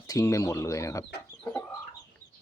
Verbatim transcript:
ทิ้งไปหมดเลยนะครับ